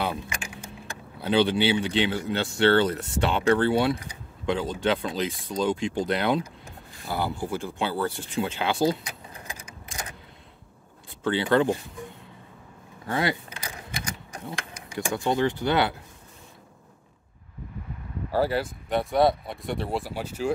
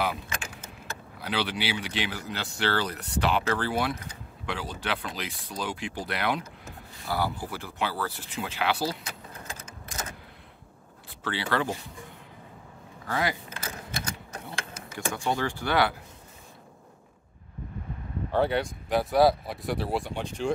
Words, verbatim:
Um, I know the name of the game isn't necessarily to stop everyone, but it will definitely slow people down, um, hopefully to the point where it's just too much hassle. It's pretty incredible. Alright, well, I guess that's all there is to that. Alright guys, that's that. Like I said, there wasn't much to it.